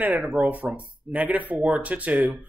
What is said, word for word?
an integral from negative four to two